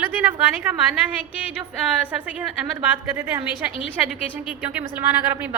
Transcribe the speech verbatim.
जलालुद्दीन अफगानी का मानना है कि जो सर सैयद अहमद बात करते थे हमेशा इंग्लिश एजुकेशन की, क्योंकि मुसलमान अगर अपनी